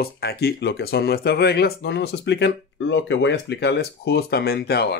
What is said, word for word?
aquí lo que son nuestras reglas, donde nos explican lo que voy a explicarles justamente ahora.